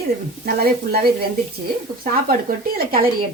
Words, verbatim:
இது நல்லாவே ஃபுல்லாகவே இது வெந்துருச்சு. இப்போ சாப்பாடு கொட்டி இதில் கிளறி